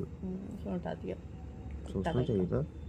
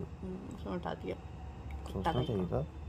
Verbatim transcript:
उसने उठा दिया। सोचना चाहिए था।